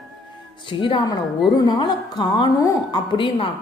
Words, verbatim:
ஸ்ரீராமனை ஒரு நாளை காணும் அப்படின்னா